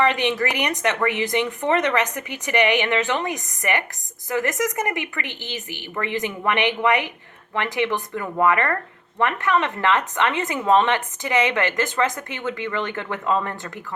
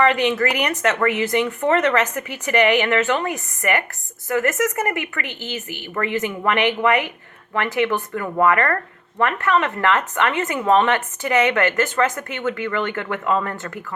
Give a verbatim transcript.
are the ingredients that we're using for the recipe today, and there's only six, so this is going to be pretty easy. We're using one egg white, one tablespoon of water, one pound of nuts. I'm using walnuts today, but this recipe would be really good with almonds or pecans.